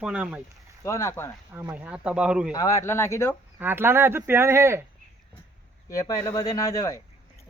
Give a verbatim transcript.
નાખવાના આમાં તો નાખવાના આમાં આ તબાહરું છે. હવે આટલા નાખી દો. આટલા ના તો પેન હે એ પણ એટલે બધે ના જવાય.